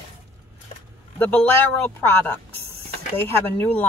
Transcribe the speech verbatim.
The Bolero products. They have a new line.